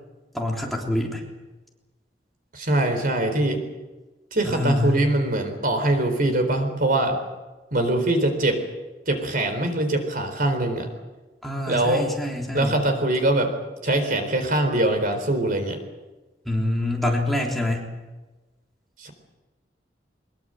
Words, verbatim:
ตอนคาตาคุริไหมใช่ใช่ที่ที่คาตาคุริมันเหมือนต่อให้ลูฟี่ด้วยปะเพราะว่าเหมือนลูฟี่จะเจ็บเจ็บแขนไหมหรือเจ็บขาข้างหนึ่งอ่ะอ่าแล้วใช่ใช่ใช่แล้วคาตาคุริก็แบบใช้แขนแค่ข้างเดียวในการสู้อะไรเงี้ยอืมตอนแรกๆใช่ไหม